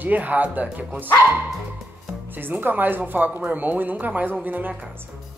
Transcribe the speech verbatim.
de errada que aconteceu. Vocês nunca mais vão falar com o meu irmão e nunca mais vão vir na minha casa.